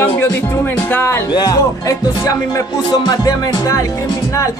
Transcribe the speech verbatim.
Cambio de instrumental, yeah. Esto sí a mí me puso más de mental criminal.